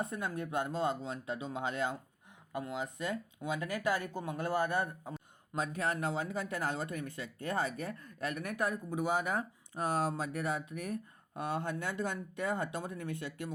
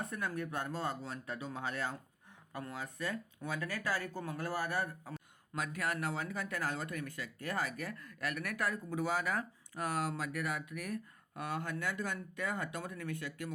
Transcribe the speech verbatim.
ಅಮಾವಾಸ್ಯೆ ನಮಗೆ ಪ್ರಾರಂಭವಾಗುವಂಥದ್ದು ಮಹಾಲಯ ಅಮಾವಾಸ್ಯೆ ಒಂದನೇ ತಾರೀಕು ಮಂಗಳವಾರ ಮಧ್ಯಾಹ್ನ ಒಂದು ಗಂಟೆ ನಲ್ವತ್ತು ನಿಮಿಷಕ್ಕೆ, ಹಾಗೆ ಎರಡನೇ ತಾರೀಕು ಗುರುವಾರ ಮಧ್ಯರಾತ್ರಿ ಹನ್ನೆರಡು ಗಂಟೆ ಹತ್ತೊಂಬತ್ತು ನಿಮಿಷಕ್ಕೆ